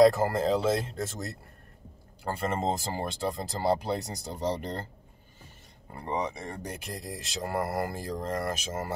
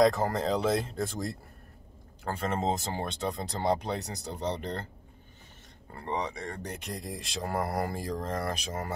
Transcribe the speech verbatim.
Back home in L A this week. I'm finna move some more stuff into my place and stuff out there. I'm gonna go out there, big kick it, show my homie around, show him